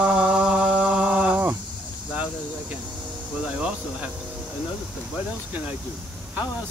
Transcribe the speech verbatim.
As loud as I can. Well, I also have another thing. What else can I do? How else